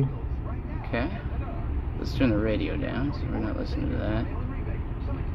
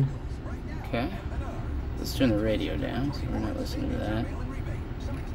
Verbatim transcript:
Okay, let's turn the radio down so we're not listening to that.